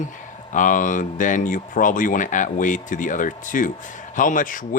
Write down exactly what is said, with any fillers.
uh, then you probably want to add weight to the other two. How much weight